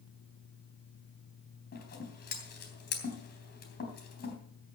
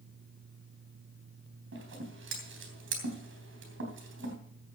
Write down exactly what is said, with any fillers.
(no speech)